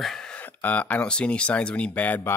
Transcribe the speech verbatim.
Uh, I don't see any signs of any bad body.